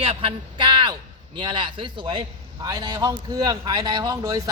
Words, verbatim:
เนี่ยพันเก้าเนี่ยแหละสวยๆภายในห้องเครื่องภายในห้องโดยสาร